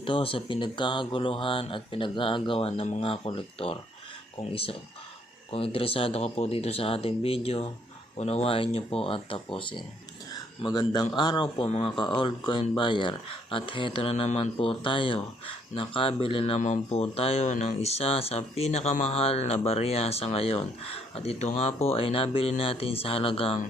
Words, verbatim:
Ito sa pinagkakaguluhan at pinag-aagawan ng mga kolektor. Kung isa, kung interesado ka po dito sa ating video, unawain nyo po at tapusin. Magandang araw po mga ka-altcoin buyer, at heto na naman po tayo. Nakabili naman po tayo ng isa sa pinakamahal na barya sa ngayon, at ito nga po ay nabili natin sa halagang